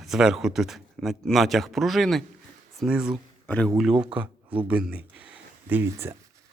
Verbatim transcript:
Зверху тут натяг пружини, знизу регульовка глибини. Дивіться,